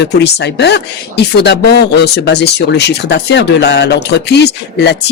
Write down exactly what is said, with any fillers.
police cyber, il faut d'abord euh, se baser sur le chiffre d'affaires de la, l'entreprise, la